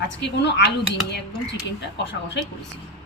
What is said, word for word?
আজকে কোনো আলু দিইনি, একদম চিকেনটা কষা কষাই করেছি।